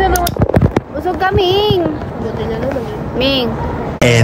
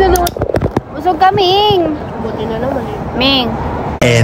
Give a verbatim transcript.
Usog ka, Ming. Buti na naman eh. Ming.